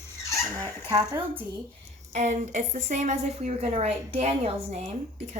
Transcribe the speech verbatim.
and a capital D, and it's the same as if we were going to write Daniel's name, because